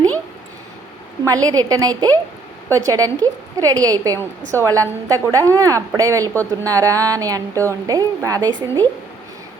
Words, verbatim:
అని మళ్ళీ రిటర్న్ అయితే వచ్చేయడానికి రెడీ అయిపోయాము. సో వాళ్ళంతా కూడా అప్పుడే వెళ్ళిపోతున్నారా అని అంటూ ఉంటే బాధేసింది.